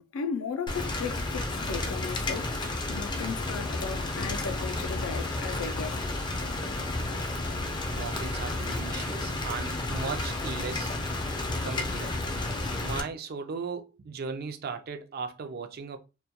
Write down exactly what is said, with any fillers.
I'm more of a quick fix taker myself. Nothing sparks off as adventurous as, as I get. Coffee are delicious and much less familiar. My sodo journey started after watching a